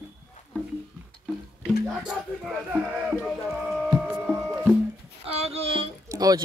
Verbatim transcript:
Oh,